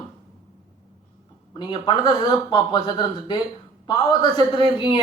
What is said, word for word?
நீங்கள் பணத்தை செத்து செத்துறேன்னு சொல்லிட்டு பாவத்தை செத்துட்டு இருக்கீங்க.